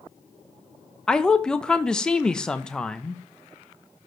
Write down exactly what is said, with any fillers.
I hope you'll come to see me sometime.